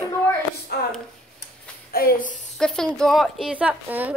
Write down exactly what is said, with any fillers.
Gryffindor is um is Gryffindor is up.